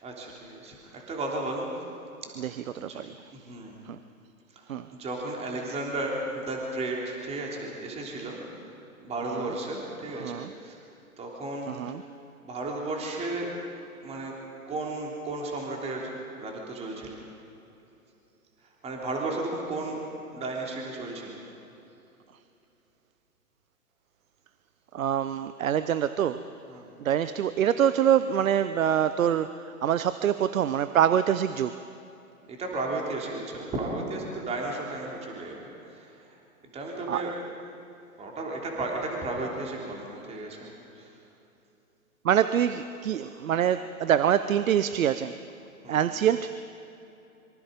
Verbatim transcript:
আচ্ছা ঠিক আছে, একটা কথা বলো, দেখি কতটা পারি। যখন আলেকজান্ডার দ্য গ্রেট ঠিক আছে এসেছিল ভারতবর্ষে, ঠিক আছে, তখন ভারতবর্ষে মানে কোন কোন সম্রাটের রাজত্ব চলছিল? মানে ভারতবর্ষ তখন কোন ডাইনাস্টিতে চলছিল? আলেকজান্ডার তো ডাইনেস্টি, এটা তো ছিল মানে তোর আমাদের সব থেকে প্রথম মানে প্রাগৈতিহাসিক যুগ। এটা প্রাগৈতিহাসিক ছিল, প্রাগৈতিহাসিক তো ডাইনোসর টাইনোসর চলে যাবে। এটা আমি তোকে ওটা এটা এটাকে প্রাগৈতিহাসিক বলে, ঠিক আছে। মানে তুই কি মানে দেখ আমাদের তিনটে হিস্ট্রি আছে, অ্যানসিয়েন্ট,